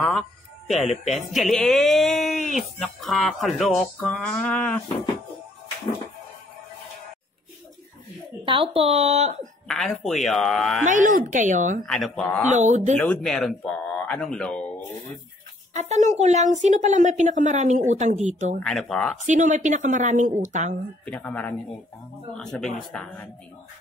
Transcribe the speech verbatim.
Philippines Jelly Ace! Nakakaloka! Tao po! Ano po yun? May load kayo? Ano po? Load? Load meron po. Anong load? At tanong ko lang, sino pala may pinakamaraming utang dito? Ano po? Sino may pinakamaraming utang? Pinakamaraming utang? Ang sabing listahan.